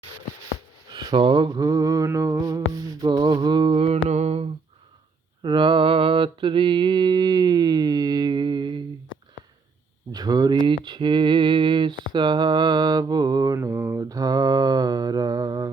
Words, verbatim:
সঘন গহন রাত্রি ঝরিছে শ্রাবণ ধারা।